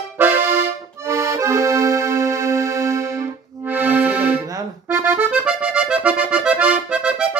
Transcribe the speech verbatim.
original.